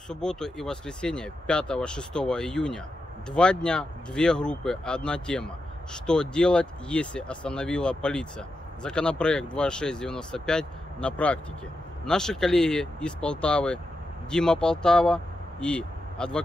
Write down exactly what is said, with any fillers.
В субботу и воскресенье пятого-шестого июня два дня, две группы, одна тема. Что делать, если остановила полиция? Законопроект двадцать шесть девяносто пять на практике. Наши коллеги из Полтавы, Дима Полтава и адвокат